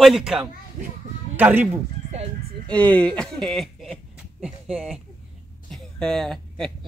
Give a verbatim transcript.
Welcome. Karibu. Eh.